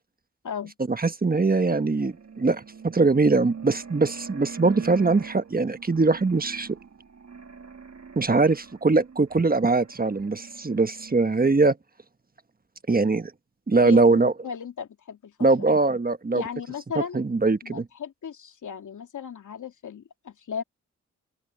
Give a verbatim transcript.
آه. فباحس إن هي يعني لأ، فترة جميلة، بس بس بس برضه فعلًا عندِك حق، يعني أكيد الواحد مش مش عارف كل ك كل الأبعاد فعلًا، بس بس هي يعني لو هي لو لو بالنسبة لي أنت بتحب لو ب الفترة دي. آه، لو لو يعني بفكر مثلًا سطحي من بعيد ما كده. تحبّش يعني مثلًا عارف الأفلام